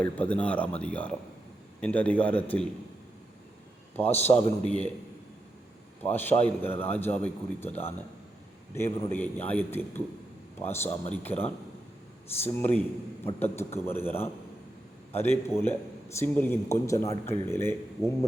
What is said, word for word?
பதினாறாம் அதிகாரம். இந்த அதிகாரத்தில் பாசாவினுடைய பாஷா என்கிற ராஜாவை குறித்ததான தேவனுடைய நியாய தீர்ப்பு. பாசா மரிக்கிறான், சிம்ரி பட்டத்துக்கு வருகிறான். அதே போல் சிம்ரியின் கொஞ்ச நாட்களிலே உம்